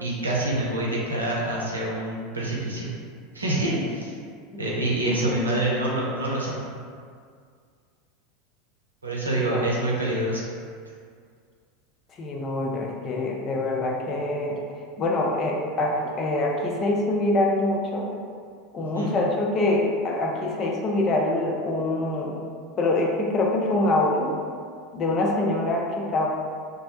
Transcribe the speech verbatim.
y casi me voy de cara hacia un precipicio. Eh, Y, y eso mi madre no lo, no lo aceptó. Por eso digo, es muy peligroso. Sí, no, yo es que de verdad que, bueno, eh, ac- eh, aquí se hizo viral mucho un muchacho que a- aquí se hizo viral un, pero es que creo que fue un audio de una señora que estaba